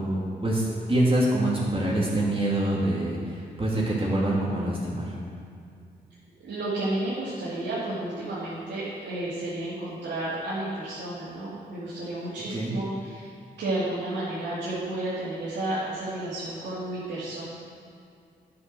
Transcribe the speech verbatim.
pues, piensas como en superar este miedo de, pues, de que te vuelvan como a lastimar? Lo que a mí me gustaría, pues últimamente, eh, sería encontrar a mi persona, ¿no? Me gustaría Okey. muchísimo que de alguna manera yo pueda tener esa, esa relación con mi persona